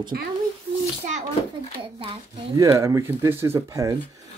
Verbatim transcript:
And we can use that one for that thing. Yeah, and we can, this is a pen,